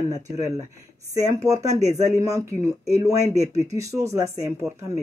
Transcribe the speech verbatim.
naturel là. C'est important des aliments qui nous éloignent des petites choses là, c'est important. Mais